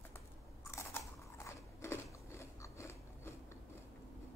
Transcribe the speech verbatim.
(no speech)